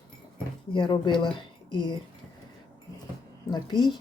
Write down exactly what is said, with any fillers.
Я робила і напій